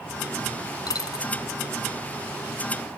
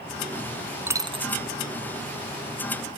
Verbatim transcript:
(no speech)